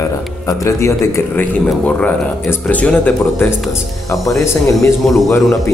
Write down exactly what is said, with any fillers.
A tres días de que el régimen borrara expresiones de protestas, aparece en el mismo lugar una pintura